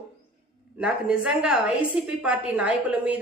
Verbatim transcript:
నాకు నిజంగా YCP party నాయకుల మీద